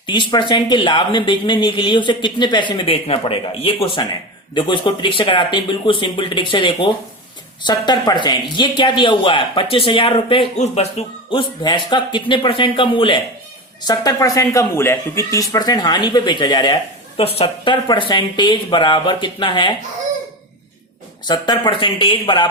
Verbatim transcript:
तीस परसेंट के लाभ में बेचने के लिए उसे कितने पैसे में बेचना पड़ेगा, ये क्वेश्चन है। देखो इसको ट्रिक से कराते हैं, बिल्कुल सिंपल ट्रिक से। देखो सत्तर परसेंट, ये क्या दिया हुआ है, पच्चीस हजार रुपए, उस वस्तु उस भैंस का कितने परसेंट का मूल है, सत्तर परसेंट का मूल है, क्योंकि तीस परसेंट हानि पे बेचा जा रहा है। तो सत्तर परसेंटेज बराबर कितना है, सत्तर परसेंटेज बराबर